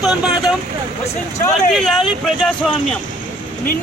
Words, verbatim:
వాదం వర్ధిల్లాలి ప్రజాస్వామ్యం.